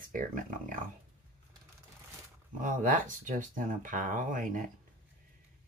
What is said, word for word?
Experiment on y'all. Well, that's just in a pile, ain't it?